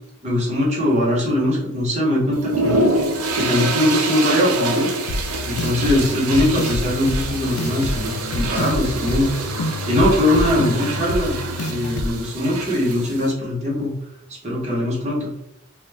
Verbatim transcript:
Me gustó mucho hablar sobre música con usted, me doy cuenta que, que tenemos un gusto muy variado como gusto. Entonces es bonito apreciar los gustos de los demás y compararlos también. Y no, fue una buena charla, eh, me gustó mucho y muchas gracias por el tiempo. Espero que hablemos pronto.